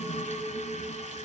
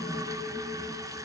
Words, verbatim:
(no speech)